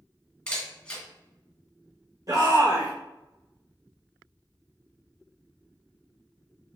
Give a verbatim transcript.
Die!